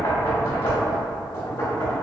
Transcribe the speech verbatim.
(no speech)